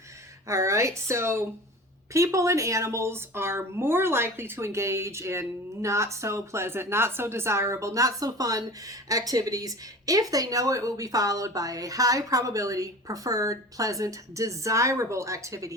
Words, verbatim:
All right, so people and animals are more likely to engage in not so pleasant, not so desirable, not so fun activities if they know it will be followed by a high probability, preferred, pleasant, desirable activity.